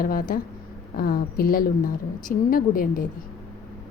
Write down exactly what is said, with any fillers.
తర్వాత పిల్లలు ఉన్నారు. చిన్న గుడి అండి అది.